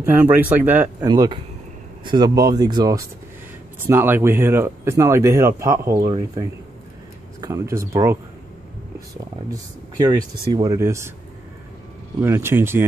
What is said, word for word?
Fan brakes like that, and look, this is above the exhaust. It's not like we hit a, it's not like they hit a pothole or anything. It's kind of just broke. So I'm just curious to see what it is. We're gonna change the engine.